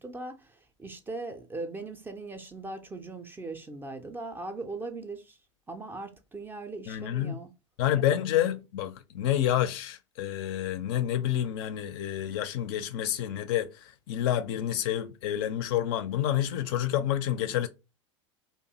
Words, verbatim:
da işte benim senin yaşında çocuğum şu yaşındaydı da abi olabilir ama artık dünya öyle Aynen. işlemiyor. Yani bence bak ne yaş e, ne ne bileyim yani e, yaşın geçmesi ne de illa birini sevip evlenmiş olman bunların hiçbiri çocuk yapmak için geçerli